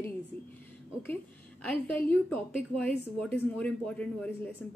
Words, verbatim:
very easy. Okay, I'll tell you topic wise what is more important, what is less important.